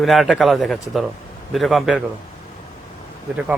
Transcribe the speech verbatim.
তুমি আরেকটা কালার দেখাচ্ছে, ধরো দুটো কম্পেয়ার করো, দুটো